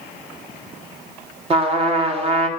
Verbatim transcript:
(no speech)